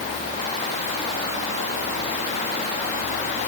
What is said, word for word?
(no speech)